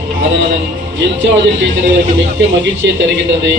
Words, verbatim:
அதனால் என் இன்சார்ஜ் டீச்சர்களுக்கு மிக்க மகிழ்ச்சியை தருகின்றது.